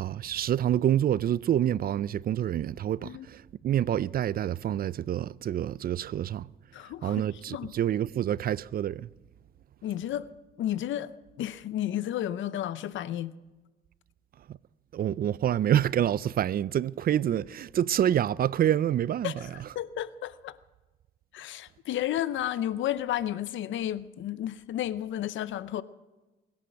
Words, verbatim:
啊、呃、食堂的工作就是做面包的那些工作人员，他会把面包一袋一袋的放在这个这个这个车上，然后呢只只有一个负责开车的人。你这个你这个你你最后有没有跟老师反映？我我后来没有跟老师反映，这个亏真的，这吃了哑巴亏，那没办法呀。别人呢？你不会只把你们自己那一那一部分的向上偷